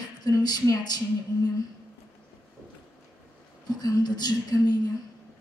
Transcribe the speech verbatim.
którym śmiać się nie umiem. Pukam do drzwi kamienia.